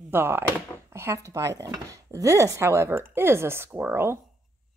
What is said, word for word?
buy. I have to buy them. This, however, is a squirrel.